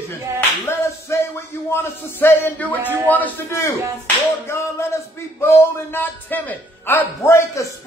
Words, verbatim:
Yes. Let us say what you want us to say and do what yes. you want us to do. Yes. Lord God, let us be bold and not timid. I break a